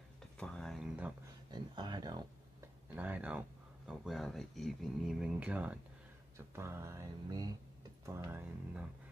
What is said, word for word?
to find them, and I don't, and I don't know where they even even gone to find me, to find them.